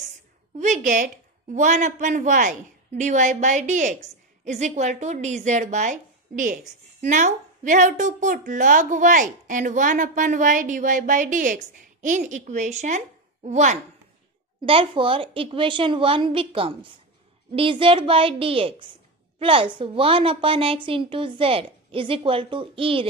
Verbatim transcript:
we get one upon y dy by dx is equal to dz by dx. Now we have to put log y and one upon y dy by dx in equation one. Therefore, equation one becomes dz by dx plus one upon x into z is equal to e